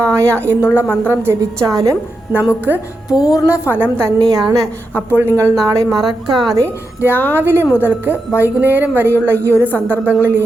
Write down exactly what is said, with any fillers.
ആയ എന്നുള്ള മന്ത്രം ജപിച്ചാലും നമുക്ക് പൂർണ്ണ ഫലം തന്നെയാണ്. അപ്പോൾ നിങ്ങൾ നാളെ മറക്കാതെ രാവിലെ മുതൽക്ക് വൈകുന്നേരം വരെയുള്ള ഈ ഒരു സന്ദർഭങ്ങളിൽ